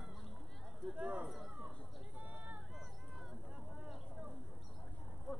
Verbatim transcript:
Good throw.